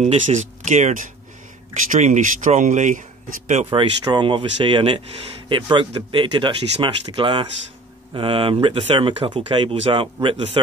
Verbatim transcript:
And this is geared extremely strongly. It's built very strong, obviously, and it it broke the. It did actually smash the glass, um, ripped the thermocouple cables out, ripped the.